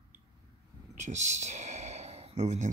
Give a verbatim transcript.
Just moving things